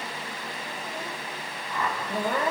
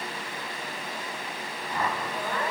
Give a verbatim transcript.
(no speech)